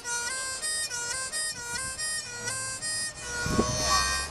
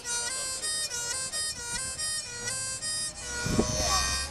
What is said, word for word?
(no speech)